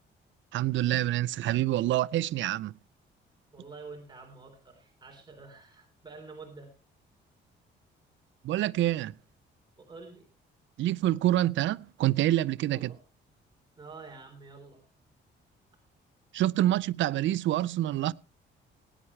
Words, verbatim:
الحمد لله يا برنس حبيبي، والله وحشني يا عم. والله وانت يا عم اكتر عش بقالنا مدة. بقول لك ايه، قول لي. ليك في الكوره انت؟ ها كنت قايل لي قبل كده كده. اه اه يا عم يلا. شفت الماتش بتاع باريس وارسنال؟ لا.